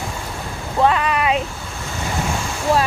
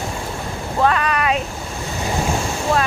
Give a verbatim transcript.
Why? Why?